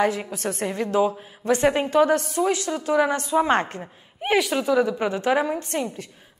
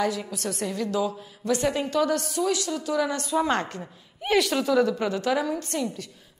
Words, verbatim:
o seu servidor, você tem toda a sua estrutura na sua máquina. E a estrutura do produtor é muito simples.